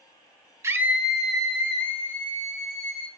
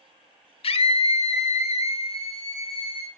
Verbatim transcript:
(no speech)